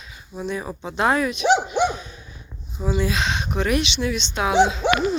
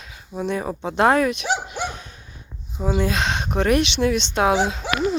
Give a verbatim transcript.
Вони опадають, вони коричневі стали.